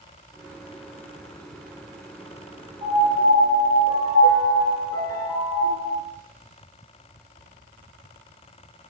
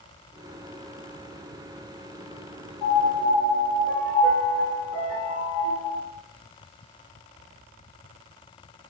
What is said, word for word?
(no speech)